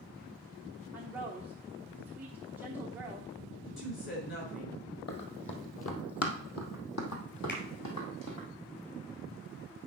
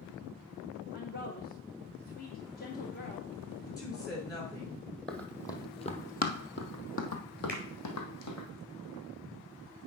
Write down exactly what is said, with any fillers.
And Rose, sweet, gentle girl, too said nothing.